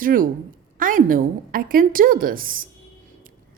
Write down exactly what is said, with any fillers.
True, I know I can do this.